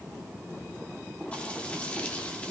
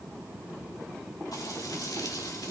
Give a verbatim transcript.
(no speech)